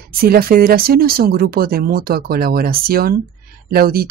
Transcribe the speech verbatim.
Si la federación es un grupo de mutua colaboración, la auditoría